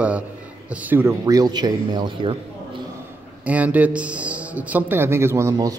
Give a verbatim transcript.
a, a suit of real chainmail here, and it's it's something I think is one of the most